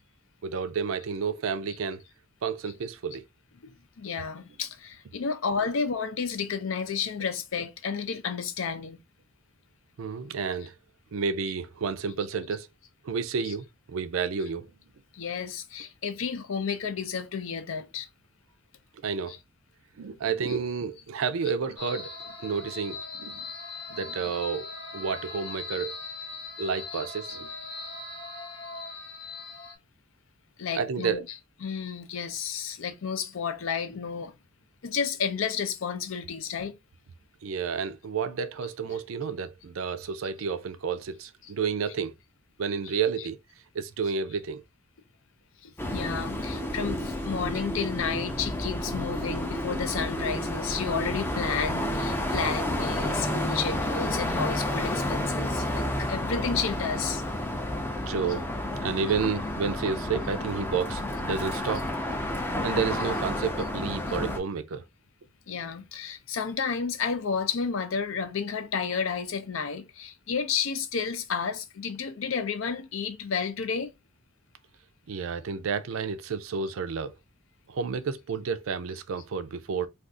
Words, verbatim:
Without them, I think no family can function peacefully. Yeah. You know, all they want is recognition, respect, and little understanding. Mhm. And maybe one simple sentence: we see you, we value you. Yes, every homemaker deserves to hear that. I know. I think, have you ever heard noticing that uh, what homemaker life passes? I Like think no, that, mm, yes, like no spotlight, no. It's just endless responsibilities, right? yeah, and what that hurts the most, you know, that the society often calls it doing nothing, when in reality, it's doing everything. Yeah, from f- morning till night, she keeps moving before the sun rises. She already planned plan meals, school schedules, and household expenses. Like everything she does. So, and even when she is sick, I think he works doesn't stop. And there is no concept of leave for a homemaker. Yeah. Sometimes I watch my mother rubbing her tired eyes at night, yet she still asks, Did you did everyone eat well today? Yeah, I think that line itself shows her love. Homemakers put their family's comfort before